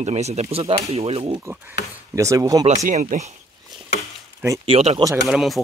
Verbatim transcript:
Me dicen, te puse tanto, yo voy y lo busco. Yo soy complaciente. Y otra cosa que no le hemos enfocado.